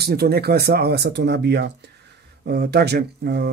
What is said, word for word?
to neklesá, ale sa to nabíja. Takže